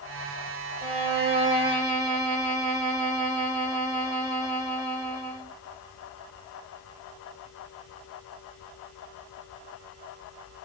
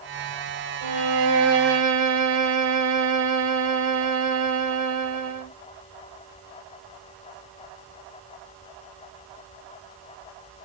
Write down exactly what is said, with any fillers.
(no speech)